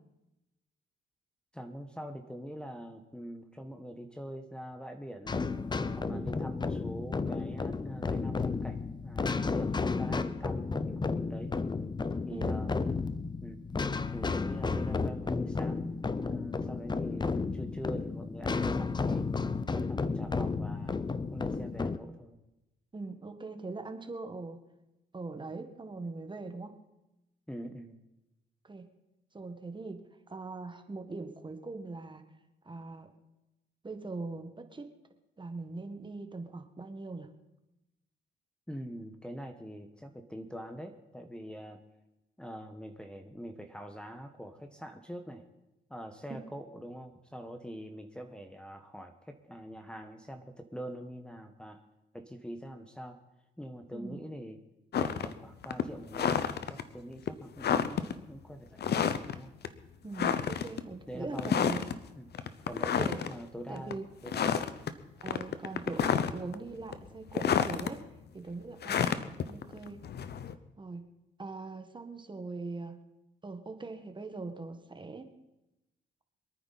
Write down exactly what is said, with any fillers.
Sáng hôm sau thì Tường nghĩ là um, cho mọi người đi chơi ra bãi biển hoặc là đi thăm một số cái danh lam thắng cảnh à, Tường cũng đã đi thăm những khu vực đấy. Thì uh, um, thì Tường nghĩ là đây là buổi sáng, uh, sau đấy thì trưa trưa thì mọi người ăn xong thì ăn trả phòng và có lên xe về Hà Nội thôi. Ừ, ok, thế là ăn trưa ở ở đấy xong rồi mình mới về đúng không? Ừ, ừ. Ok, rồi thế thì à, một điểm cuối cùng là à, bây giờ budget là mình nên đi tầm khoảng bao nhiêu nhỉ? Ừ, cái này thì chắc phải tính toán đấy, tại vì à, à, mình phải mình phải khảo giá của khách sạn trước này, à, Ừ. xe cộ đúng không? Sau đó thì mình sẽ phải à, hỏi khách à, nhà hàng ấy xem cái thực đơn nó như nào và cái chi phí ra làm sao. Nhưng mà Ừ. tôi nghĩ thì tầm tầm khoảng ba triệu một người thì chắc tôi nghĩ chắc là cũng cũng cũng có thể giải quyết đúng không? Ừ. ok, một Đấy là nghĩa là bao còn nhiêu? Ừ. Còn bao nhiêu à, tối tại đa vì tối đa ờ, còn kiểu ăn uống đi lại xe cộ các thứ ấy, thì tôi nghĩ là ok. Rồi à, xong rồi ờ ok thì bây giờ tớ sẽ